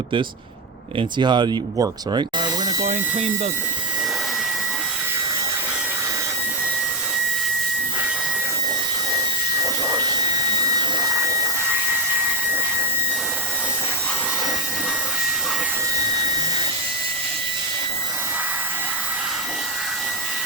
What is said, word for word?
with this and see how it works. All right. All right, we're gonna go ahead and clean the